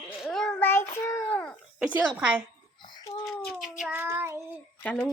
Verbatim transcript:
ไปเชื่อไปเชื่อกับใครกับลุง